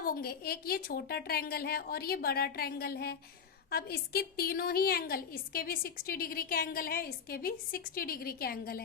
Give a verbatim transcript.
होंगे, एक ये छोटा ट्रायंगल है और ये बड़ा ट्रायंगल है। अब इसके तीनों ही एंगल, इसके भी साठ डिग्री के एंगल है, इसके भी साठ डिग्री के एंगल है।